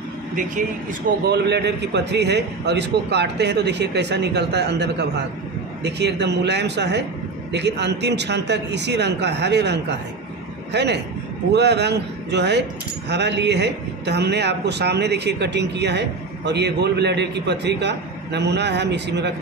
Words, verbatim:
देखिए इसको gall bladder की पथरी है और इसको काटते हैं तो देखिए कैसा निकलता है अंदर का भाग। देखिए एकदम मुलायम सा है, लेकिन अंतिम क्षण तक इसी रंग का, हरे रंग का है है ना। पूरा रंग जो है हरा लिए है। तो हमने आपको सामने देखिए कटिंग किया है और ये गॉल ब्लैडर की पथरी का नमूना है, हम इसी में रख